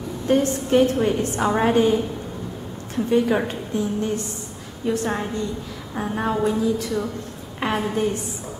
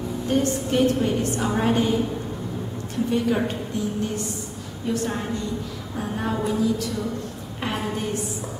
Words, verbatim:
This gateway is already configured in this user I D, and now we need to add this.